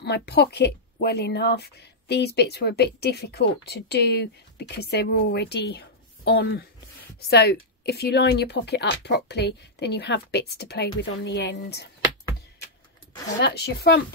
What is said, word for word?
my pocket well enough. These bits were a bit difficult to do because they were already on. So if you line your pocket up properly, then you have bits to play with on the end. So that's your front